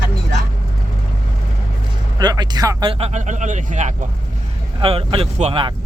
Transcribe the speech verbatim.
คันนี้ละเอาไอ้ข้าวเอาเอาเอาเอาเอาหลากบ่เอาเอาเหลือพวงหลาก